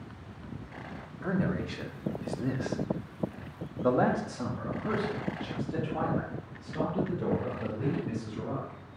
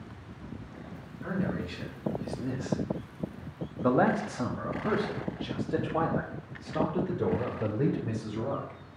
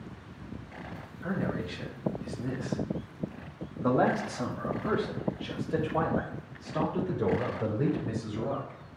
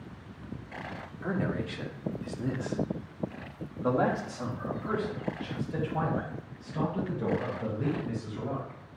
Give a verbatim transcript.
Our narration is this. The last summer, a person, just at twilight, stopped at the door of the late Missus Rock